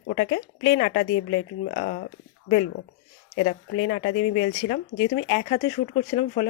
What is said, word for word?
ওটাকে প্লেন আটা দিয়ে ব্লেড বেলবো। এটা প্লেন আটা দিয়ে আমি বেলছিলাম, যেহেতু আমি এক হাতে শ্যুট করছিলাম ফলে